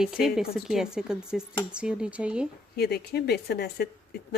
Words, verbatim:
देखिए बेसन की ऐसे कंसिस्टेंसी होनी चाहिए। ये देखिए बेसन ऐसे इतना